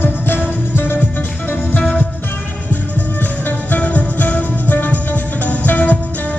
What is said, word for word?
(no speech)